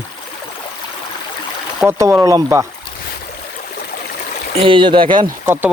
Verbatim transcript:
কত বড় লম্বা, এই যে দেখেন কত